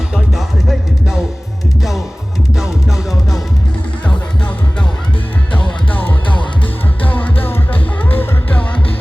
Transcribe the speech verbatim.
Chọn chọn thì thấy điểm đầu, điểm đầu, điểm đầu, đầu đầu đầu, đầu đầu đầu đầu đầu đầu đầu đầu đầu đầu đầu đầu